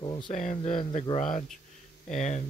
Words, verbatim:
and in the garage, and